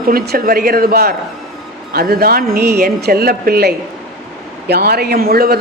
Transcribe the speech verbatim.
துணிச்சல் வருகிறது பார், அதுதான் நீ என் செல்ல பிள்ளை. யாரையும் முழுவதும்